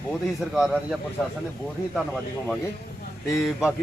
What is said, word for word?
ਬਹੁਤ ਹੀ ਸਰਕਾਰਾਂ ਦੇ ਜਾਂ ਪ੍ਰਸ਼ਾਸਨ ਦੇ ਬਹੁਤ ਹੀ ਧੰਨਵਾਦੀ ਹੋਵਾਂਗੇ। ਤੇ ਬਾਕੀ